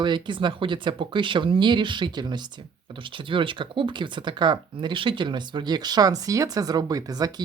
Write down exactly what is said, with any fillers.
які знаходяться поки що в нерішительності. Тому що четвірочка кубків – це така нерішительність, вроді як шанс є це зробити, закінчити.